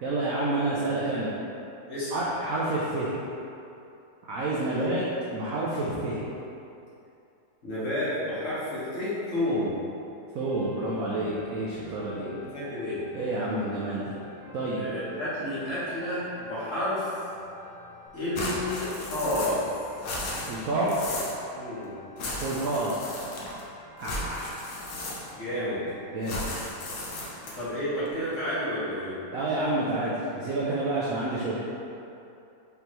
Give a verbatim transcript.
يلا يا عم انا اسالك انا. اسال. حرف الث. عايز نبات بحرف الث. نبات بحرف الث. ثوم. ثوم، برافو عليك. ايه الشطاره دي؟ فاكر ايه؟ ايه يا عم الجمال ده؟ طيب هات لي اكله بحرف القاف. القاف؟ القاف. جامد. جامد. طب ايه؟ طب كده تعادل ولا ايه؟ اه يا عم تعادل. سيبك انا بقى عشان عندي شغل.